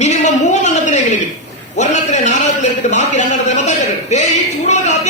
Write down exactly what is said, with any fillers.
minimum മൂന്നെണ്ണത്തിനെങ്കിലും ഒരെണ്ണത്തിനെ നാടകത്തിൽ എടുത്തിട്ട് ബാക്കി രണ്ടെണ്ണത്തിനെ മൊത്തം പേര് ചൂടുള്ള